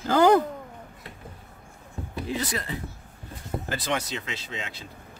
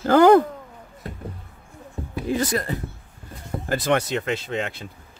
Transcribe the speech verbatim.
No? You just got... I just want to see your facial reaction.